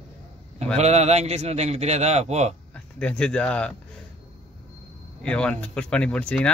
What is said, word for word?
அவ்வளவுதான். அதான் இங்கிலீஷ்னு எங்களுக்கு தெரியாதா? போ தெரிஞ்சா புஷ் பண்ணி முடிச்சிட்டீங்கன்னா